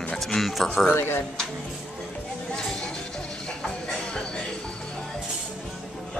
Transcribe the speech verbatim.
That's mm for her. Really good.